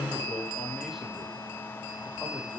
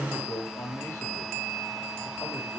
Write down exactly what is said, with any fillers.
built on masonry. The public